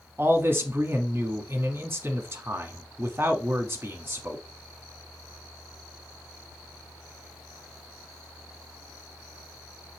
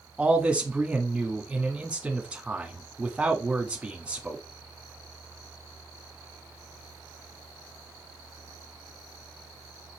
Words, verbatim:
All this Brienne knew in an instant of time, without words being spoken.